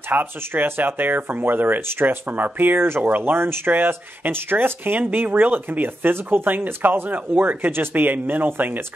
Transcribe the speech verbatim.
types of stress out there, from whether it's stress from our peers or a learned stress. And stress can be real. It can be a physical thing that's causing it, or it could just be a mental thing that's